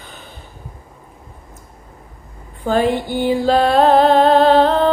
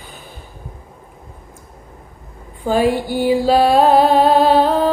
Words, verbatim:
فإلى